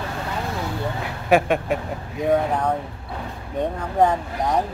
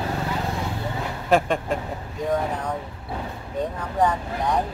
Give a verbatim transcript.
Chưa rồi, điện không lên để